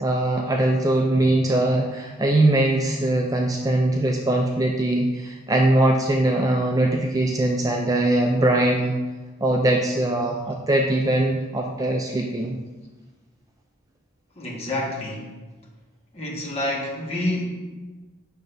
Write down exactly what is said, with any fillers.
Uh, adulthood means uh, emails, uh, constant responsibility, and watching uh, notifications, and uh, a brain oh, that's uh, a third even after sleeping. Exactly. It's like we